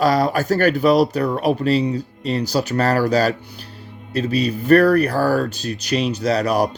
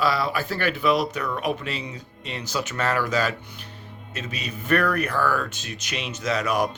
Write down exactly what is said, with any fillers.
uh, I think I developed their opening in such a manner that it'd be very hard to change that up